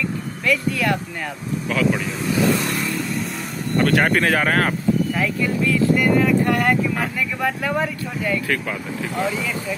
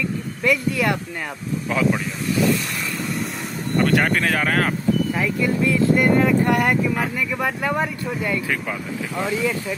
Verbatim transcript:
बेच दिया अपने आप। बहुत बढ़िया। अभी चाय पीने जा रहे हैं आप? साइकिल भी इसलिए रखा है कि मरने के बाद लवारिश हो जाएगी। ठीक बात है, ठीक। और ये